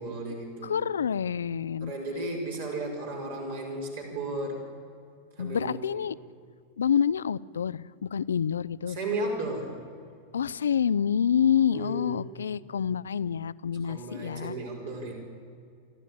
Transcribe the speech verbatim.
kayak gitu. Keren. Keren. Jadi bisa lihat orang-orang main skateboard sambil Berarti ini bangunannya outdoor, bukan indoor gitu. Semi outdoor. Oh, semi. Hmm. Oh, oke, okay. Combine ya, kombinasi combine, ya. Semi outdoorin.